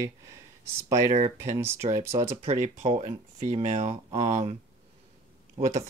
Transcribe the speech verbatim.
spider pinstripe. So it's a pretty potent female um, with the